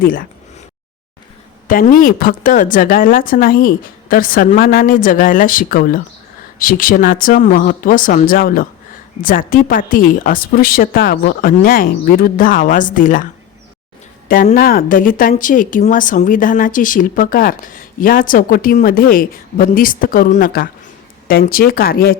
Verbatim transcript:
दिला. त्यांनी फक्त जगायलाच नाही तर सन्मानाने जगायला शिकवलं. शिक्षणाचं महत्त्व समजावलं. जातीपाती, अस्पृश्यता व अन्याय विरुद्ध आवाज दिला. त्यांना दलितांचे किंवा संविधानाचे शिल्पकार या चौकटीमध्ये बंदिस्त करू नका. त्यांचे कार्याची